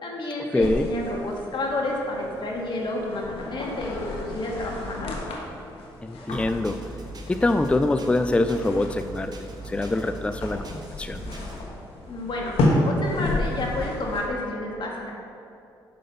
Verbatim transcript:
También Ok. se diseñan robots excavadores para extraer hielo automáticamente o reducir el trabajo manual. Entiendo. ¿Qué tan autónomos pueden ser esos robots en Marte, considerando el retraso en la comunicación? Bueno, los robots en Marte ya pueden tomar decisiones básicas